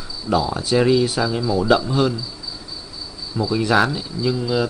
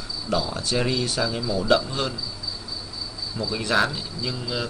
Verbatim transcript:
đỏ cherry sang cái màu đậm hơn màu cánh gián ấy. Nhưng